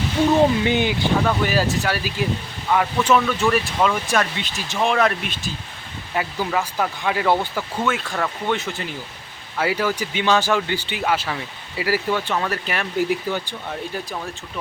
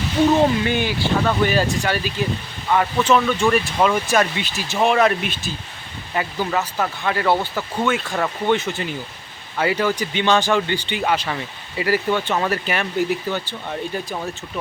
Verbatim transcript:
পুরো মেঘ সাদা হয়ে যাচ্ছে চারিদিকে, আর প্রচণ্ড জোরে ঝড় হচ্ছে আর বৃষ্টি, ঝড় আর বৃষ্টি, একদম রাস্তাঘাটের অবস্থা খুবই খারাপ, খুবই শোচনীয়। আর এটা হচ্ছে ডিমা হাসাও ডিস্ট্রিক্ট, আসামে। এটা দেখতে পাচ্ছ আমাদের ক্যাম্প, এই দেখতে পাচ্ছ, আর এটা হচ্ছে আমাদের ছোট্ট